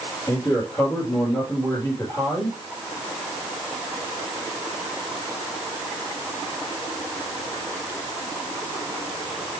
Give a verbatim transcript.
Ain't there a cupboard nor nothing where he could hide?